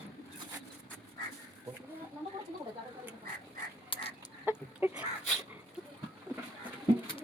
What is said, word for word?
நம்ம கூட சின்ன கூட